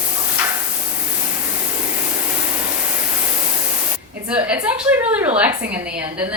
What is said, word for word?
It's a, it's actually really relaxing in the end. And then